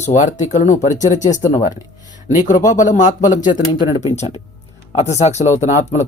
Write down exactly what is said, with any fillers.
సువార్థికులను పరిచర్య చేస్తున్న వారిని నీ కృపాబలం ఆత్మబలం చేత నింపి నడిపించండి. హతసాక్షులు అవుతున్న ఆత్మల